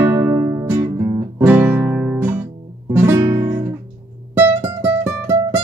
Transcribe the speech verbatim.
(no speech)